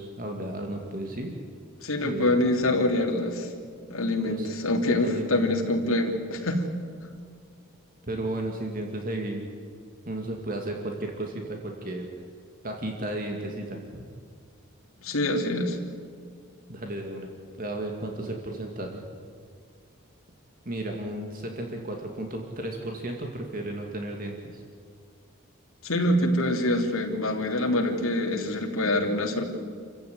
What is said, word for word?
Ahora Arnold, pues sí. Sí, no puedo ni Eh, saborear los alimentos, aunque uf, también es complejo. pero bueno, sí, siempre ahí uno se puede hacer cualquier cosita, cualquier cajita de dientes y ya. Sí, así es. Dale de una. Voy a ver cuánto es el porcentaje. Mira, un setenta y cuatro punto tres por ciento prefiere no tener dientes. Sí, lo que tú decías fue, va muy de la mano que eso se le puede dar una, sor-